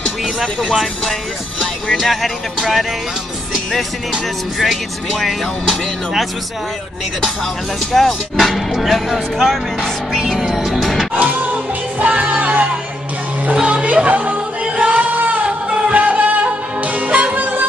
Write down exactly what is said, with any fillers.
We left the wine place. We're now heading to Fridays, listening to some Drake and some Wayne. That's what's up. And let's go. There goes Carmen speeding.